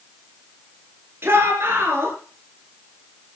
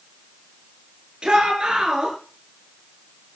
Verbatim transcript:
Come on!